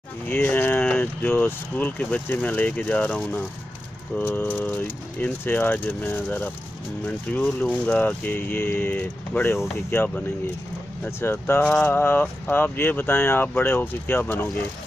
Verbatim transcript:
ये हैं जो स्कूल के बच्चे मैं लेके जा रहा हूँ ना, तो इनसे आज मैं ज़रा इंटरव्यू लूँगा कि ये बड़े होके क्या बनेंगे। अच्छा, तो आप ये बताएं, आप बड़े होके क्या बनोगे?